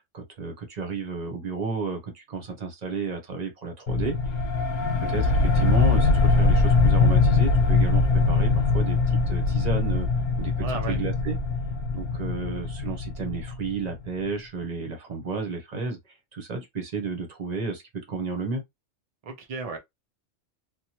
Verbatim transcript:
Quand, heu, quand tu arrives, heu, au bureau, heu, quand tu commences à t'installer, à travailler pour la 3D, peut-être effectivement, heu, si tu préfères les choses plus aromatisées, tu peux également te préparer parfois des petites, heu, tisanes, heu, ou des petits Ouais, thés ouais. glacés. Donc, heu, selon si tu aimes les fruits, la pêche, heu, les la framboise, les fraises, tout ça, tu peux essayer de de trouver, heu, ce qui peut te convenir le mieux. OK, ouais.